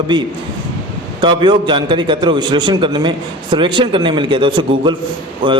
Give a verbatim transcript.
भी का उपयोग जानकारी एकत्र विश्लेषण करने में, सर्वेक्षण करने में किया था, उसे गूगल